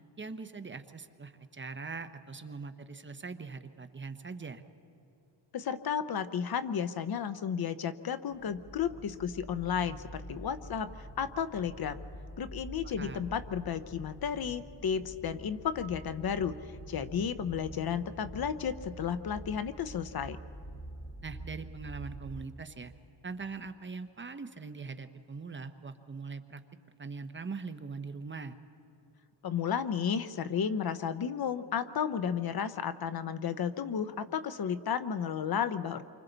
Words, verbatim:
yang bisa diakses setelah acara atau semua materi selesai di hari pelatihan saja? Peserta pelatihan biasanya langsung diajak gabung ke grup diskusi online seperti WhatsApp atau Telegram. Grup ini jadi Paham. tempat berbagi materi, tips, dan info kegiatan baru. Jadi, pembelajaran tetap berlanjut setelah pelatihan itu selesai. Nah, dari pengalaman komunitas ya, tantangan apa yang paling sering dihadapi pemula waktu mulai praktik pertanian ramah lingkungan di rumah? Pemula nih sering merasa bingung atau mudah menyerah saat tanaman gagal tumbuh atau kesulitan mengelola limbah